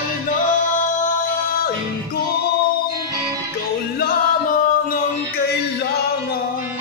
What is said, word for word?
nói cũng cậu lo